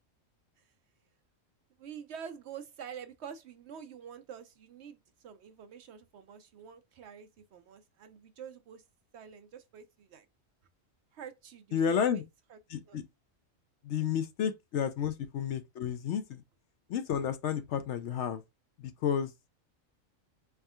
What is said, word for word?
We just go silent because we know you want us, you need some information from us, you want clarity from us, and we just go silent just for it to like hurt you the You same way realize it's hurting the, us. the, the mistake that most people make though is you need to you need to understand the partner you have because